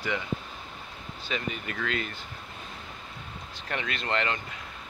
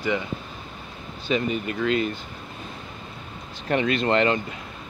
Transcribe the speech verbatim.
uh, seventy degrees. It's kind of the reason why I don't